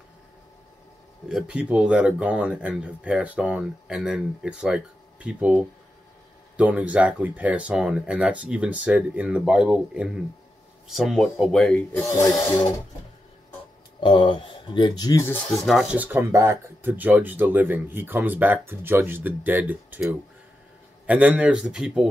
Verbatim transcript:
people that are gone and have passed on, and then it's like people don't exactly pass on, and that's even said in the Bible in somewhat a way. It's like, you know, uh, yeah, Jesus does not just come back to judge the living. He comes back to judge the dead too. And then there's the people